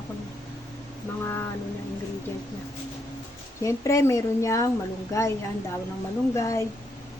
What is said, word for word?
mga ano na ingredient niya. Siyempre, meron niyang malunggay. Yan, daw ng malunggay.